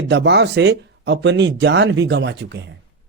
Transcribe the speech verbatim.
दबाव से अपनी जान भी गंवा चुके हैं।